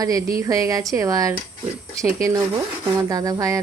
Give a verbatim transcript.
Ready হয়ে গেছে, এবার ছেঁকে নেবো। তোমার দাদা ভাই